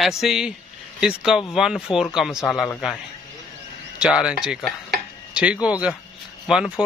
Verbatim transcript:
ऐसे ही इसका one four का मसाला लगाएं, चार इंची का। ठीक हो गया, वन फोर